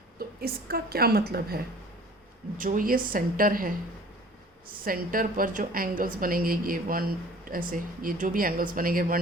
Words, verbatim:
तो इसका क्या मतलब है, जो ये सेंटर है, सेंटर पर जो एंगल्स बनेंगे ये वन ऐसे, ये जो भी एंगल्स बनेंगे वन